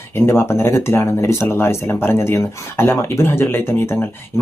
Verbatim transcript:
എൻ്റെ വാപ്പ നരകത്തിലാണെന്ന് നബി സല്ലല്ലാഹു അലൈഹി വസല്ലം പറഞ്ഞത് എന്ന് അല്ലാമ ഇബ്നു ഹജർ അൽ ഹൈതമി തങ്ങൾ